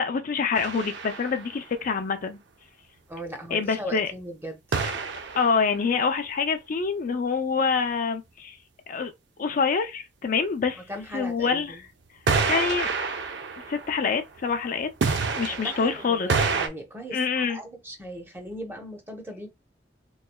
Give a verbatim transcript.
بص مش هحرقهولك، بس انا بديكي الفكره عامه. اه لا، هو إيه انت بس شوقتيني بجد. اه يعني هي اوحش حاجه فيه ان هو قصير تمام، بس هو كام حلقة هو ال- تقريبا؟ يعني ست حلقات سبع حلقات، مش مش طب طويل حلو خالص. ده يعني كويس، على م- م. الأقل مش هيخليني بقى مرتبطة بيه.